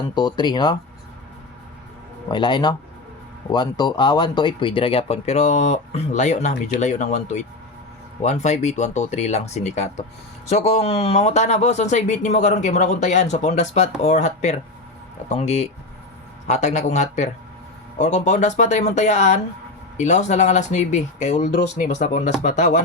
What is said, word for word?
one, two, three, no? May lain, no? one, two, ah, one, two, eight, pwede ra gyapon. Pero, layo na, medyo layo ng one, two, eight. one, five, eight, one, two, three lang sindikato. So, kung manguta na, boss, unsay beat nimo karon kay mura kung tayan? So, pound the spot or hot pair? Katong gi, hatag na kung hot pair. Or kung pound the spot, ay mong tayaan, ilaos na lang alas nine. Kay Uldros ni, basta pound the spot, ha?